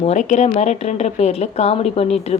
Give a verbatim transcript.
முறைக்கிற மிரட்டுறன்ற பேரில் காமெடி பண்ணிகிட்டு